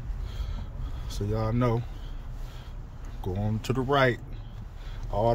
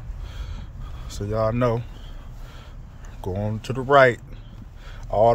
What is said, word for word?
So y'all know, going to the right, all